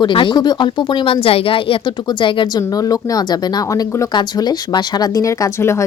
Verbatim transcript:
করে নেই। খুবই অল্প পরিমাণ জায়গা, এতটুকু জায়গার জন্য লোক নেওয়া যাবে না। অনেকগুলো কাজ হলে বা সারা দিনের কাজ হলে